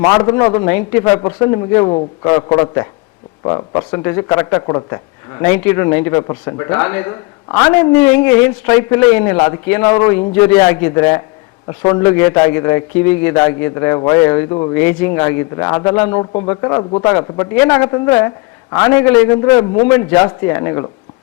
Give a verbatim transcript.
ಮಾಡಿದ್ರು ಅದು ninety five percent ನಿಮಗೆ ಕೊಡುತ್ತೆ, ಪರ್ಸೆಂಟೇಜ್ ಕರೆಕ್ಟಾಗಿ ಕೊಡುತ್ತೆ. Ninety two ninety five percent ಆನೆ ನೀವು ಹೆಂಗೆ ಏನು ಸ್ಟ್ರೈಪ್ ಇಲ್ಲ ಏನಿಲ್ಲ. ಅದಕ್ಕೆ ಏನಾದರೂ ಇಂಜುರಿ ಆಗಿದ್ರೆ, ಸೊಂಡ್ಲಿಗೆ ಏಟಾಗಿದ್ರೆ, ಕಿವಿಗೆ ಇದಾಗಿದ್ರೆ, ವಯ ಇದು ಏಜಿಂಗ್ ಆಗಿದ್ರೆ ಅದೆಲ್ಲ ನೋಡ್ಕೊಬೇಕಾದ್ರೆ ಅದು ಗೊತ್ತಾಗತ್ತೆ. ಬಟ್ ಏನಾಗತ್ತೆ ಅಂದರೆ ಆನೆಗಳು ಹೇಗಂದ್ರೆ ಮೂಮೆಂಟ್ ಜಾಸ್ತಿ ಆನೆಗಳು